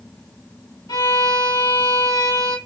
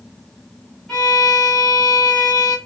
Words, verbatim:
(no speech)